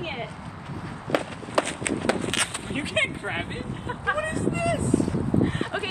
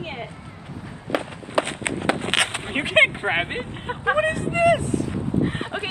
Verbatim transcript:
it. You can't grab it? What is this? Okay.